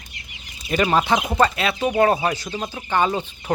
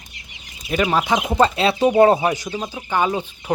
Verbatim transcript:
এটার মাথার খোপা এত বড় হয়, শুধুমাত্র কালো ঠোঁট